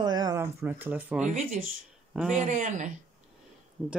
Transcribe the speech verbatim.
Ja lampu na telefonu. I vidiš, dvije rene.